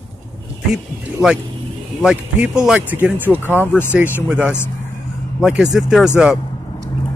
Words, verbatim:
people like like people like to get into a conversation with us like as if there's a